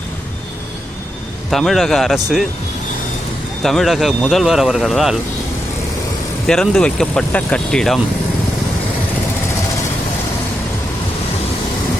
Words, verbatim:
தமிழக அரசு, தமிழக முதல்வர் அவர்களால் திறந்து வைக்கப்பட்ட கட்டிடம்.